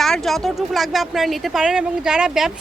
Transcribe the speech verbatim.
আর যতটুকু লাগবে আপনারা নিতে পারেন এবং যারা ব্যবসা